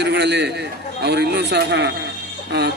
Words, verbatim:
ಅವರು ಇನ್ನೂ ಸಹ